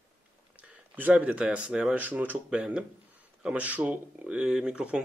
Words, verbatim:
Güzel bir detay aslında. Ya ben şunu çok beğendim. Ama şu e, mikrofon